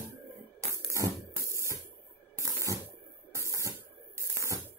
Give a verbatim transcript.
(no speech)